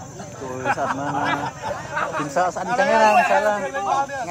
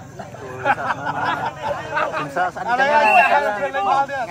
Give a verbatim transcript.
Saat mana? Bisa saat di tengah,